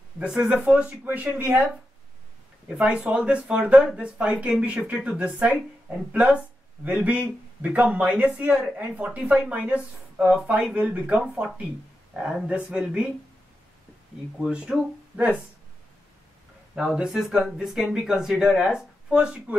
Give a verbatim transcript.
This is the first equation we have. If I solve this further, this five can be shifted to this side and plus will be become minus here, and forty-five minus uh, five will become forty, and this will be equals to this. Now this is this can be considered as first equation.